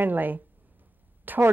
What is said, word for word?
Finally, toward